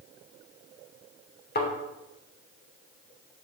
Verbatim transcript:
(no speech)